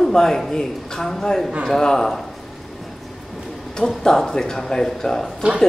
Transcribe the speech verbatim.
前に考えるか、うん、撮った後で考えるか、撮って